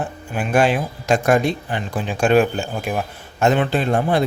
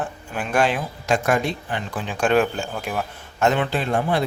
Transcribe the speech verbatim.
வெங்காயம், தக்காளி அண்ட் கொஞ்சம் கருவேப்பிலை. ஓகேவா? அது மட்டும் இல்லாமல் அது